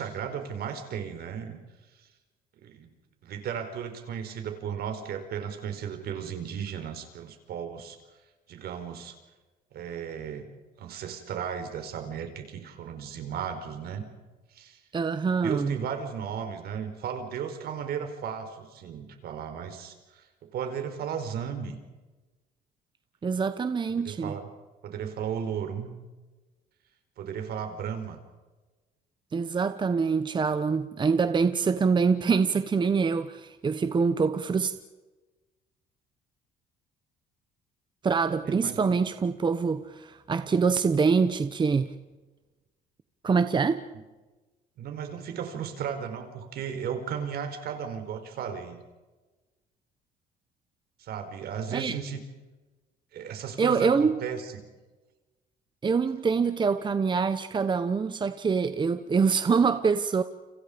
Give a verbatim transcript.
sagrado é o que mais tem, né? Literatura desconhecida por nós, que é apenas conhecida pelos indígenas, pelos povos, digamos, é, ancestrais dessa América aqui, que foram dizimados, né? Uhum. Deus tem vários nomes, né? Eu falo Deus que é uma maneira fácil, sim, de falar, mas eu poderia falar Zambi. Exatamente. Poderia falar, poderia falar Olorum, poderia falar Brahma. Exatamente, Alan. Ainda bem que você também pensa que nem eu. Eu fico um pouco frustrada, principalmente com o povo aqui do Ocidente, que... Como é que é? Não, mas não fica frustrada, não, porque é o caminhar de cada um, igual eu te falei. Sabe? Às vezes a gente, essas Eu, coisas eu acontecem. Eu entendo que é o caminhar de cada um, só que eu, eu sou uma pessoa